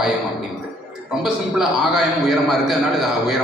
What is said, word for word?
ஆகாயம் அப்படின்ட்டு ரொம்ப சிம்பிளாக ஆகாயம் உயரமாக இருக்குது, அதனால இது உயரம்